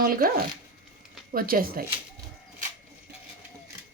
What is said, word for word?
మామూలుగా వచ్చేస్తాయి.